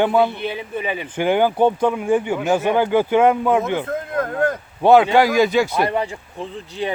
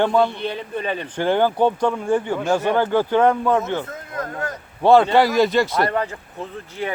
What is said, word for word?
Süleyman, yiyelim de ölelim. Süleyman komutanım ne diyor? Boş Mezara ver. Götüren var diyor. Söylüyor, evet. Varken yiyeceksin. Hayvancık kuzu ciğer.